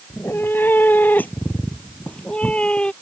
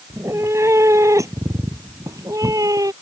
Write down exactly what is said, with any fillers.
(no speech)